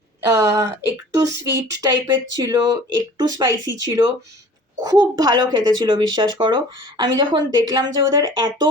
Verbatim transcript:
একটু সুইট টাইপের ছিল, একটু স্পাইসি ছিল, খুব ভালো খেতে ছিল বিশ্বাস করো। আমি যখন দেখলাম যে ওদের এত